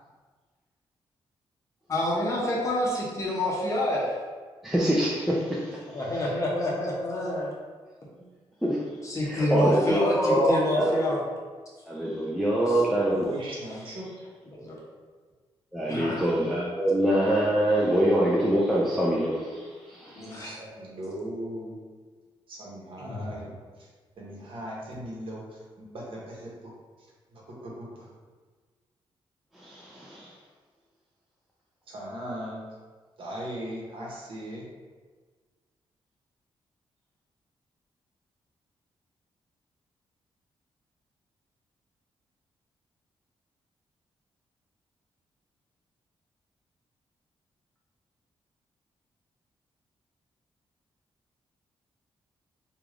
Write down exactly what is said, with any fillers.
Alors maintenant, c'est quoi assistir mafia? Sì. Assistir mafia, assistir mafia. Avevo yoga, dai, ritorna. Voglio anche tu muokan Samino. Hello, Samihai. Samihai, Samilo. Bala bala bu. Bu bu bu bu. Sanan. Dai, Hasi.